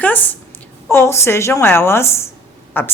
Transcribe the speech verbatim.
típicas ou sejam elas